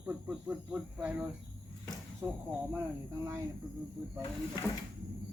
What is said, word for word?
ปุดปุดปุดปุดไปเลยโซคอมาเลยทั้งไล่ปุดปุดปุดไปนี่